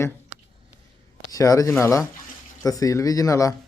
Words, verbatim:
ਸ਼ਹਿਰ ਜਨਾਲਾ, ਤਹਿਸੀਲ ਵੀ ਜਨਾਲਾ,